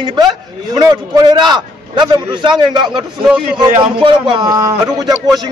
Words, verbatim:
Funa tukolera nafe mutusange nga tufuna omukolo gwammwe atukuja kuwashinga